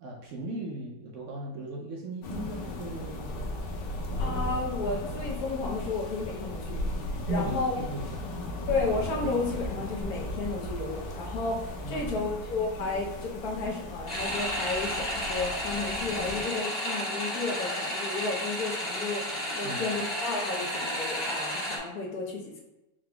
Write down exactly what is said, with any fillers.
呃，频率有多高呢？比如说一个星期天天会啊，我最疯狂的时候，我是每天都去，然后，对我上周基本上就是每天都去游泳，然后这周就还就是刚开始嘛，然后就还想说安排计划，因为这个看工作的强度，如果工作强度跟电力二还是什么的话，可能会多去几次。